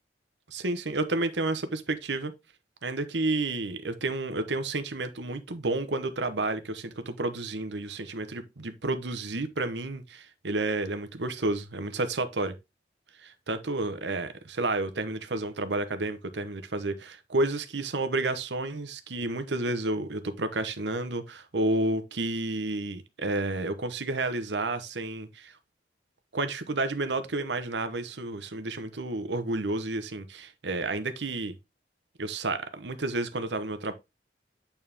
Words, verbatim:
Sim, sim, eu também tenho essa perspectiva. Ainda que eu tenho um, eu tenho um sentimento muito bom quando eu trabalho, que eu sinto que eu estou produzindo, e o sentimento de, de produzir, para mim, ele é, ele é muito gostoso, é muito satisfatório. Tanto, é, sei lá, eu termino de fazer um trabalho acadêmico, eu termino de fazer coisas que são obrigações que muitas vezes eu estou procrastinando ou que é, eu consiga realizar sem, com a dificuldade menor do que eu imaginava. Isso, isso me deixa muito orgulhoso e, assim, é, ainda que eu sa... muitas vezes quando eu estava no meu trabalho,